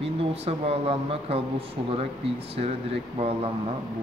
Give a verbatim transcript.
Windows'a bağlanma, kablosuz olarak bilgisayara direkt bağlanma. Bu